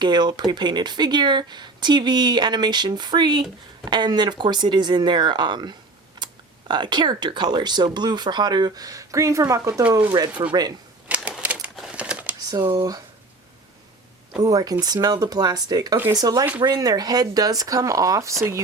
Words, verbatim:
scale pre-painted figure, T V, animation free, and then of course it is in their um, uh, character colors. So blue for Haru, green for Makoto, red for Rin. So, ooh, I can smell the plastic. Okay, so like Rin, their head does come off, so you